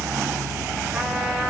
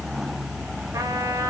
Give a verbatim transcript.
(no speech)